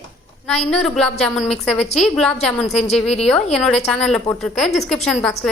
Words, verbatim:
நான் இன்னொரு குலாப் ஜாமுன் மிக்ஸை வச்சு குலாப் ஜாமுன் செஞ்ச வீடியோ என்னோட சேனலில் போட்டிருக்கேன். டிஸ்கிரிப்ஷன் பாக்ஸில்